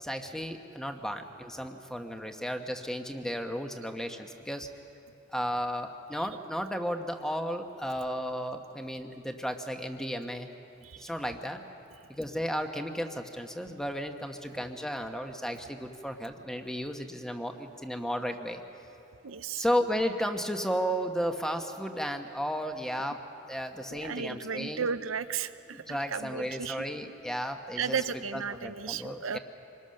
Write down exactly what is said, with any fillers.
It's actually not banned in some foreign countries. They are just changing their rules and regulations because uh, not not about the all. Uh, I mean the drugs like M D M A. It's not like that because they are chemical substances. But when it comes to ganja and all, it's actually good for health. When we use it is in a mo- it's in a moderate way. Yes. So when it comes to so the fast food and all, yeah, uh, the same thing I'm And went to saying. drugs Drugs, I'm really completely. sorry. Yeah, it's Uh, that's just okay, because of not an issue. example. Uh,